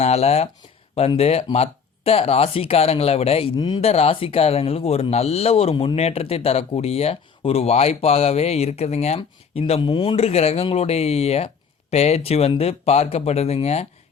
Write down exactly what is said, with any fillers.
அதனால் வந்து மற்ற ராசிக்காரங்களை விட இந்த ராசிக்காரங்களுக்கு ஒரு நல்ல ஒரு முன்னேற்றத்தை தரக்கூடிய ஒரு வாய்ப்பாகவே இருக்குதுங்க. இந்த மூன்று கிரகங்களுடைய பெயர்ச்சி வந்து பார்க்கப்படுதுங்க.